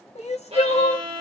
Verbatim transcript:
Please don't.